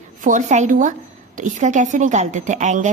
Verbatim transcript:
four side हुआ, तो इसका कैसे निकालते थे, एंगल